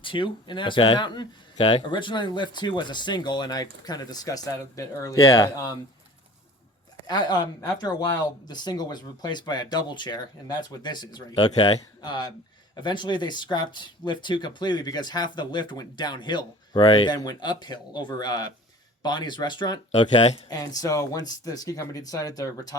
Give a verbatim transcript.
two in Aspen okay. Mountain. Okay. Originally, Lift two was a single, and I kind of discussed that a bit earlier. Yeah. But, um, a, um, after a while, the single was replaced by a double chair, and that's what this is right here. Okay. Uh, eventually, they scrapped Lift two completely because half the lift went downhill. Right. And then went uphill over uh, Bonnie's restaurant. Okay. And so once the ski company decided to retire.